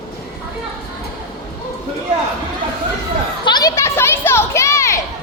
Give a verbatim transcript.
거기 딱 서 있어. 오케이.